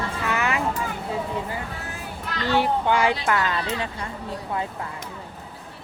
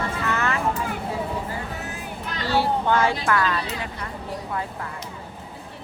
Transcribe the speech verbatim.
ช้างมีควายป่าด้วยนะคะมีควายป่าด้วย